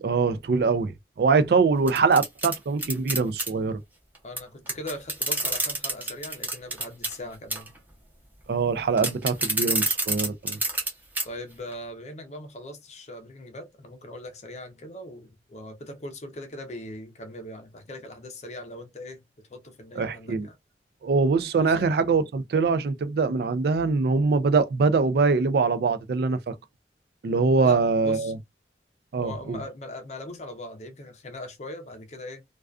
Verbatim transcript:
اه طويل قوي، هو هيطول، والحلقه بتاعته كمان كبيره مش صغيره. انا كنت كده خدت بص على كام حلقه سريعا، لقيت انها بتعدي الساعه كمان. اه الحلقات بتاعته كبيره مش صغيره كمان. طيب آه، بما انك بقى ما خلصتش بريكنج باد، انا ممكن اقول لك سريعا كده، و- وبيتر كول سول كده كده بيكملوا يعني، فاحكي لك الاحداث سريعا لو انت ايه بتحطه في النيه احكي عندك لي. يعني. هو بص، انا بص. اخر حاجه وصلت لها عشان تبدا من عندها ان هم بدأ بدأوا بقى يقلبوا على بعض، ده اللي انا فاكره. اللي هو لا بص، اه هو قول. ما ما ما قلبوش على بعض، يمكن كانت خناقه شويه بعد كده ايه.